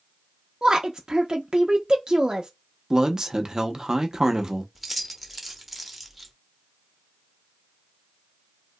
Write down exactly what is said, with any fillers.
Why, it's perfectly ridiculous. Floods had held high carnival.